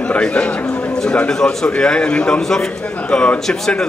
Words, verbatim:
brighter. So that is also A I, and in terms of uh, chipset as